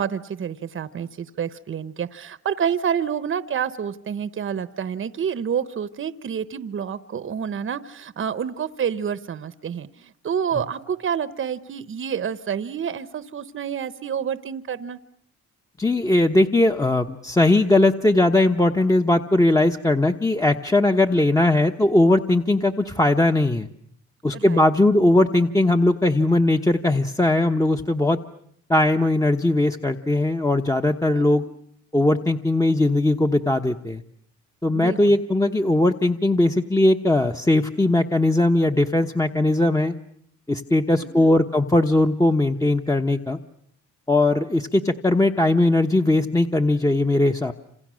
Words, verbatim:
बहुत अच्छी तरीके से आपने इस चीज़ को एक्सप्लेन किया। और कई सारे लोग ना क्या सोचते हैं, क्या लगता है ना कि लोग सोचते हैं क्रिएटिव ब्लॉक होना ना अ, उनको फेल्यूर समझते हैं। तो हुँ। आपको क्या लगता है कि ये अ, सही है ऐसा सोचना या ऐसी ओवरथिंक करना? जी, ए, देखिए अ, सही गलत से ज़्यादा इम्पोर्टेंट इस बात को रियलाइज़ करना कि एक्शन अगर लेना है तो ओवरथिंकिंग का कुछ फ़ायदा नहीं है। उसके राइट। बावजूद ओवरथिंकिंग हम लोग का ह्यूमन नेचर का हिस्सा है, हम लोग उस पे बहुत टाइम और एनर्जी वेस्ट करते हैं और ज़्यादातर लोग ओवरथिंकिंग में ही ज़िंदगी को बिता देते हैं। तो मैं तो ये बिल्कुल। कहूँगा कि ओवरथिंकिंग बेसिकली एक सेफ्टी मैकेनिज़्म या डिफेंस मैकेनिज़्म है, स्टेटस को और कंफर्ट ज़ोन को मेंटेन करने का। और इसके चक्कर में टाइम एनर्जी वेस्ट नहीं करनी चाहिए मेरे हिसाब से।